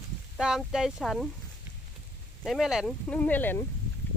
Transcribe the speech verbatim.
ตามใจฉันในแม่แหลนนึกแม่แหลน